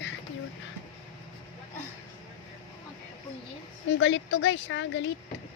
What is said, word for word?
Ang galit to guys ha, galit.